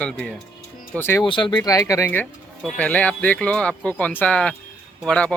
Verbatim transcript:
उसल भी है, तो सेव उसल भी ट्राई करेंगे। तो पहले आप देख लो आपको कौन सा वड़ा पाव